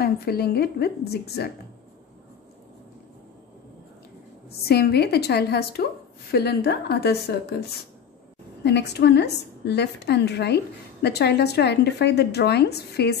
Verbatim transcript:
I am filling it with zigzag. Same way the child has to fill in the other circles. The next one is left and right. The child has to identify the drawings facing